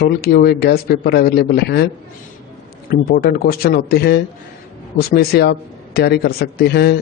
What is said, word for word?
Solve किए हुए gas paper available हैं, इम्पोर्टेंट क्वेश्चन होते हैं, उसमें से आप तैयारी कर सकते हैं।